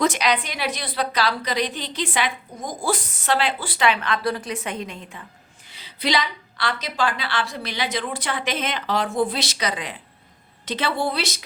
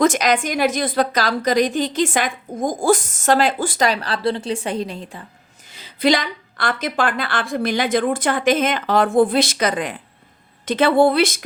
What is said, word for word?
कुछ ऐसी एनर्जी उस वक्त काम कर रही थी कि शायद वो उस समय उस टाइम आप दोनों के लिए सही नहीं था। फिलहाल आपके पार्टनर आपसे मिलना जरूर चाहते हैं और वो विश कर रहे हैं, ठीक है, वो विश